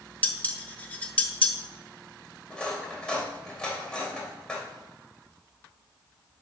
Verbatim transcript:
(no speech)